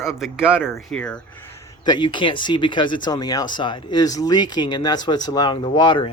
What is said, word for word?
of the gutter here that you can't see because it's on the outside is leaking, and that's what's allowing the water in.